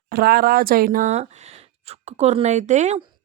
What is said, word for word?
రారాజైన చుక్క కూరనైతే